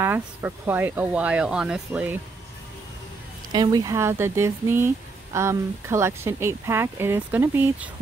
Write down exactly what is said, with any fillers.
last for quite a while, honestly. And we have the Disney um, collection eight pack. It is going to be